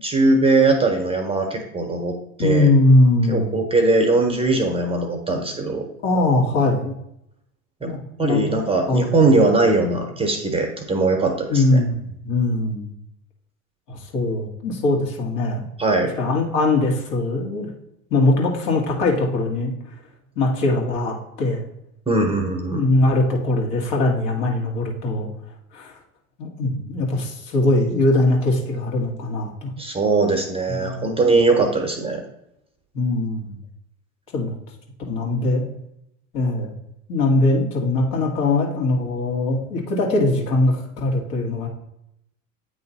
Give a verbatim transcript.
中米あたりの山結構登っうーて、結構ん。合計でよんじゅう以上の山登ったんですけど、ああ、はい。やっぱりなんなんか日本にはないような景色でとても良かったでうすね。ん、うん。あ、そう、そうでしょうね。はい。確かにアン、アンデス、まあ、もともとその高いところに町がわーって、うんうんうんうんあるところでさらに山に登ると、うんやっぱすごい雄大な景色があるのかなと。そうですね。本当に良かったですね。うん、ちょっと、ちょっと南米、ええ南米、ちょっとなかなか、あの行くだけで時間がかかるというのは